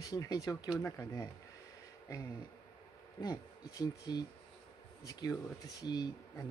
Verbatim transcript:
しない状況の中で、えー、ね、一日時給私あの